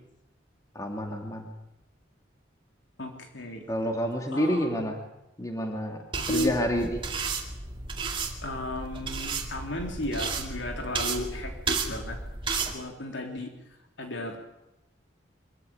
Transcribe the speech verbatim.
aman-aman. Oke. Okay. Kalau kamu sendiri um, gimana? Gimana kerja hari ini? Um, aman sih ya, nggak terlalu hektik banget. Walaupun tadi ada